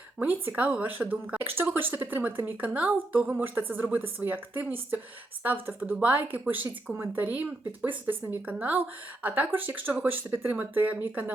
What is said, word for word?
Мені цікава ваша думка. Якщо ви хочете підтримати мій канал, то ви можете це зробити своєю активністю. Ставте вподобайки, пишіть коментарі, підписуйтесь на мій канал. А також, якщо ви хочете підтримати мій канал